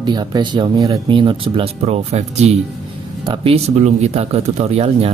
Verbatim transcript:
di H P Xiaomi Redmi Note sebelas Pro lima G. Tapi sebelum kita ke tutorialnya,